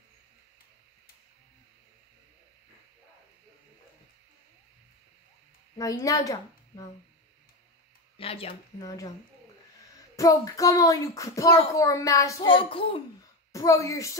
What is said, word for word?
No, now jump. No. Now jump. No jump. Bro, come on, you parkour master. Parkour. Bro, you're so